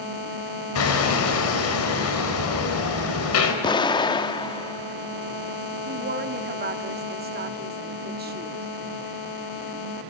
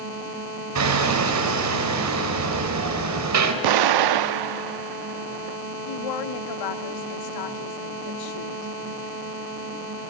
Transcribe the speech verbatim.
He wore knickerbockers and stockings and a thick shoe.